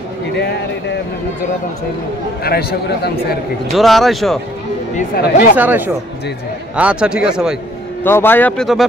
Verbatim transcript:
আড়াইশো করে দাম আর কি, জোড়া আড়াইশো, পিস আড়াইশো। জি জি, আচ্ছা ঠিক আছে ভাই। তো ভাই আপনি তো